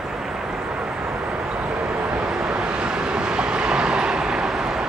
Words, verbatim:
(no speech)